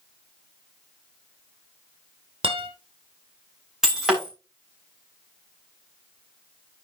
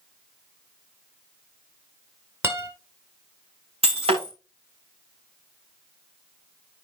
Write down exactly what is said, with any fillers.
(no speech)